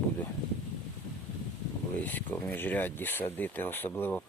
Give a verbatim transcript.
буде близько в міжрядді садити, особливо